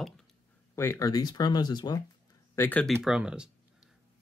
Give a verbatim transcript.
Wait, are these promos as well? They could be promos.